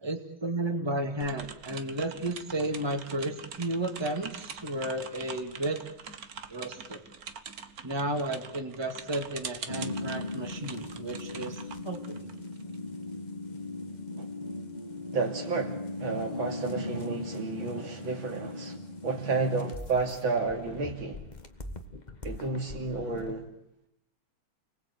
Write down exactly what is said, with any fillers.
It's by hand, and let me say my first few attempts were a bit rusty. Now I've invested in a hand crank machine, which is helping. That's smart. Uh, pasta machine makes a huge difference. What kind of pasta are you making? Fettuccine or